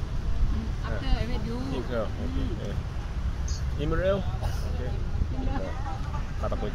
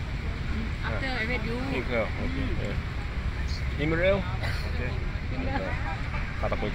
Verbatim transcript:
After I read you. Email. Okay. Email. Okay. Kata kunci.